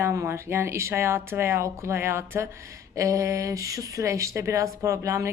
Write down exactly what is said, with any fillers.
var. Yani iş hayatı veya okul hayatı e, şu süreçte biraz problemli